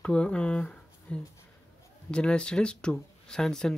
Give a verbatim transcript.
to uh, general studies two, science and